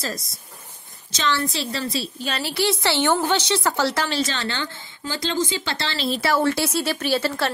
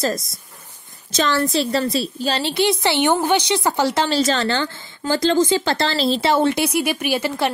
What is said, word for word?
chance एकदम से, यानी कि संयोगवश सफलता मिल जाना, मतलब उसे पता नहीं था, उल्टे सीधे प्रयत्न करने